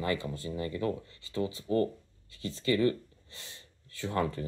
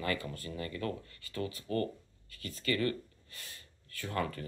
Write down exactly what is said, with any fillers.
ないかもしれないけど、人を引きつける手腕という